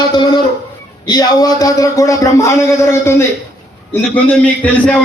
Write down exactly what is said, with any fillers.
ఈ అవ్వాతాతలకు కూడా బ్రహ్మాండంగా జరుగుతుంది. ఇందుకు ముందు మీకు తెలిసే